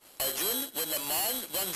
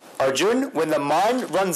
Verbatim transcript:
Arjun, when the mind runs